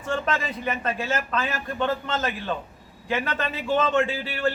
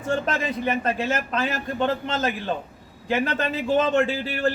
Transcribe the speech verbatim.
चलपाक आशिल्ले आनी तागेल्या पांयाक बरोच मार लागिल्लो जेन्ना तांणी गोवा बॉडी